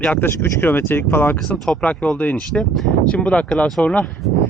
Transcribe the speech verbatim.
Yaklaşık üç kilometrelik falan kısım toprak yolda inişti. Şimdi bu dakikadan sonra